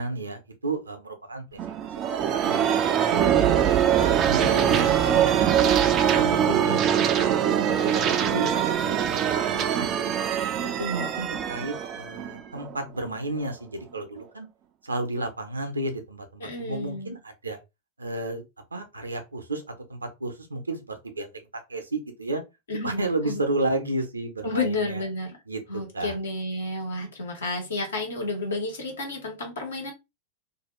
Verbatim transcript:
ya itu uh, merupakan teknik. Tempat bermainnya sih. Jadi kalau dulu kan selalu di lapangan tuh ya, di tempat-tempat umum Mhm. mungkin ada eh, apa area khusus atau tempat khusus mungkin seperti Benteng Takeshi gitu ya, supaya lebih seru lagi sih Bener bermainnya bener. gitu Oke Kak. deh. Wah, terima kasih ya Kak, ini udah berbagi cerita nih tentang permainan